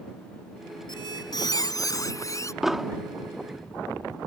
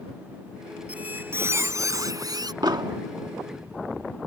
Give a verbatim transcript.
(no speech)